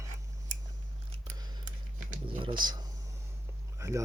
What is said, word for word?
Зараз